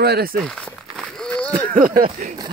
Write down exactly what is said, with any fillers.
Right, I see.